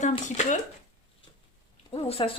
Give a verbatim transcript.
un petit peu. Ouh, ça sent